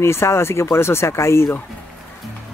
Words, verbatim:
Así que por eso se ha caído.